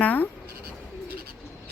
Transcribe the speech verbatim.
না